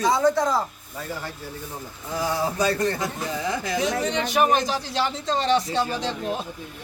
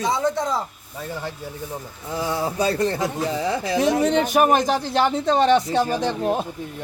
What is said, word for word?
ভালো তারা বাইগন হাত দিয়ে গেল না বাইগন হাত দিয়ে তিন মিনিট সময় চাচি জানি তো আর আজকে আমরা দেখবো।